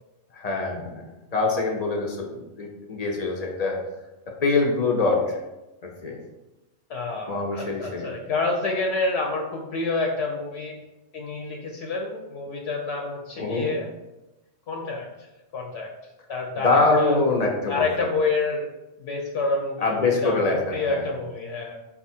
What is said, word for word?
হ্যাঁ, curl second বলে গেছে গে গিয়েছিল যে একটা a pale blue dot আরকি। আ মহাবিশ্বের আচ্ছা, আচ্ছা। হিসেবে। কার্ল সেগানের আমার খুব প্রিয় একটা মুভি তিনি লিখেছিলেন। মুভিটার নাম হচ্ছে হু, গিয়ে হু। 'Contact', 'contact'. তার তার একটা দারুণ একটা তার একটা কথা। বইয়ের বেস করা মুভি। আর বেশ মুভিটা করে আমার খুব লেখা, প্রিয় একটা হ্যাঁ। মুভি। হ্যাঁ।